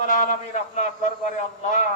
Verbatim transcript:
আলামিন আপনার দরবারে আল্লাহ